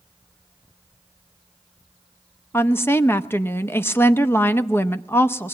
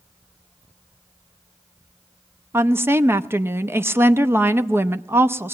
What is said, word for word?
On the same afternoon, a slender line of women also